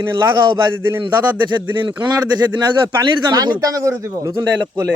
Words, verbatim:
লাগাও বাজে দিলেন দাদার দেশে দিলেন কানার দেশে দিন আজকে পানির দামে গরু দিব নতুন ডায়লগ কোলে